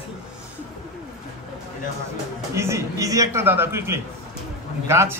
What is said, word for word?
easy easy একটা দাদা quickly গাছ